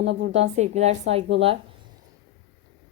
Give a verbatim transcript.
Ona buradan sevgiler, saygılar.